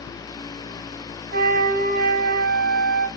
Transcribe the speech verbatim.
(no speech)